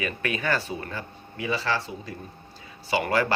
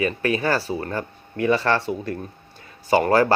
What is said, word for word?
เหรียญปีห้าสิบนะครับมีราคาสูงถึงสองร้อยบาท